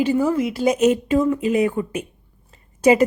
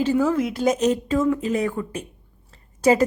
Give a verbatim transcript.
ഇരുന്നു വീട്ടിലെ ഏറ്റവും ഇളയ കുട്ടി. ചേട്ടൻ